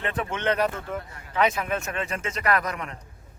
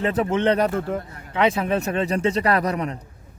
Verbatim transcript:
बोललं जात होतं, काय सांगाल? सगळ्या जनतेचे काय आभार मानाल?